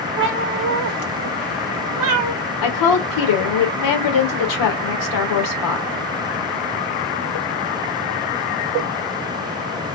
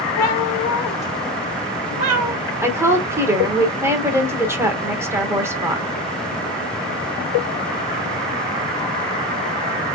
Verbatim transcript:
I called Peter, who had clambered into the truck next our horse farm.